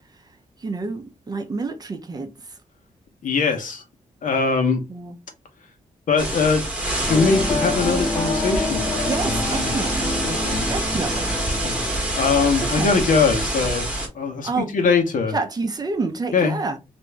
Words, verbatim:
you know, like military kids. Yes. Um, yeah. But uh, we need to have another conversation. Yes, definitely. definitely. Um, I gotta go, so I'll, I'll speak I'll to you later. Chat to you soon. Take okay. care.